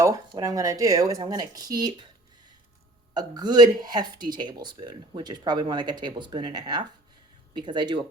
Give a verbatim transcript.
what I'm going to do is I'm going to keep a good hefty tablespoon, which is probably more like a tablespoon and a half, because I do a